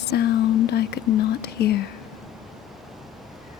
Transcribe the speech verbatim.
sound I could not hear.